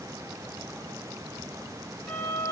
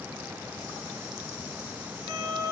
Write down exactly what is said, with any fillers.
(no speech)